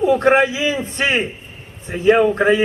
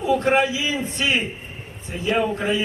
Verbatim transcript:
Українці! Це є українці!